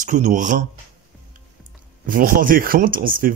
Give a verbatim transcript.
que nos reins. Vous vous rendez compte? On se fait